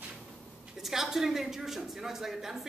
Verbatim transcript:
It's capturing the intuitions. You know, it's like a ten